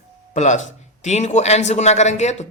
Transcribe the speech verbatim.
plus तीन को N से गुना करेंगे तो